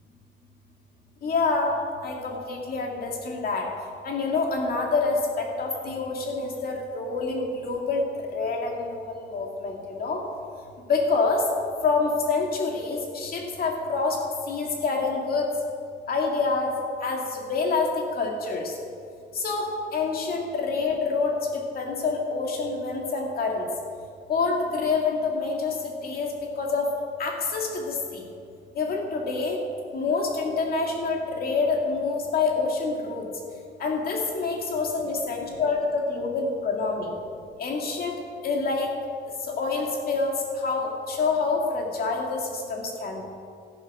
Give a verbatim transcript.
Yeah, I completely understand that. And you know, another aspect of the ocean is the role in global trade and human movement, you know. Because from centuries, ships have crossed seas carrying goods, ideas, as well as the cultures. So, ancient trade routes depends on ocean winds and currents. Port grew in the major cities because of access to the sea. Even today, most international trade moves by ocean routes, and this makes ocean essential to the global economy. Ancient, uh, like s- oil spills, how show how fragile the systems can be.